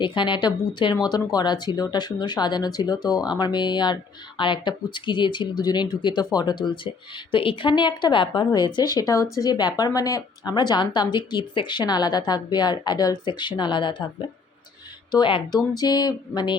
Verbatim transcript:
এখানে একটা বুথের মতন করা ছিল, ওটা সুন্দর সাজানো ছিল। তো আমার মেয়ে আর আর একটা পুচকি যে ছিল দুজনেই ঢুকে তো ফটো তুলছে। তো এখানে একটা ব্যাপার হয়েছে, সেটা হচ্ছে যে ব্যাপার মানে আমরা জানতাম যে কিডস সেকশন আলাদা থাকবে আর অ্যাডাল্ট সেকশন আলাদা থাকবে। তো একদম যে মানে